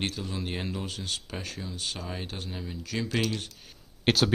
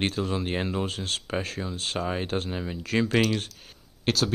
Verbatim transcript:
details on the handles and especially on the side. It doesn't have any jimpings. It's a